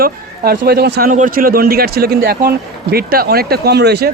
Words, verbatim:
আর সবাই তখন স্নানও করছিল, দণ্ডি কাটছিল, কিন্তু এখন ভিড়টা অনেকটা কম রয়েছে।